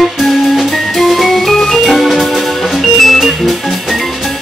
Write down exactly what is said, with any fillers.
(no speech)